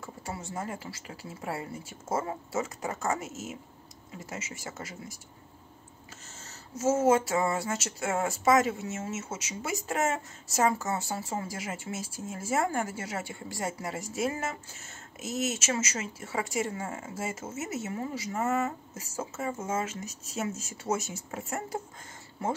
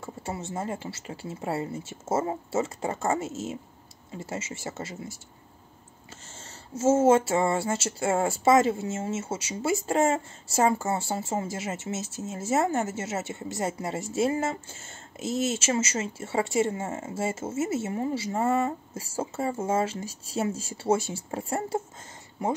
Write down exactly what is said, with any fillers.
Потом узнали о том, что это неправильный тип корма, только тараканы и летающая всякая живность. Вот, значит, спаривание у них очень быстрое. Самка с самцом держать вместе нельзя, надо держать их обязательно раздельно. И чем еще характерно для этого вида, ему нужна высокая влажность, семьдесят-восемьдесят процентов.